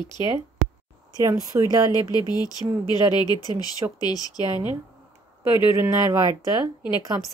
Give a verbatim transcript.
iki. Tiramisu'yla leblebiyi kim bir araya getirmiş, çok değişik yani. Böyle ürünler vardı. Yine kamp